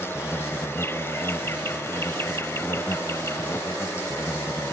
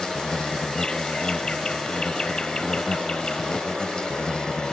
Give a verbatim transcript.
(no speech)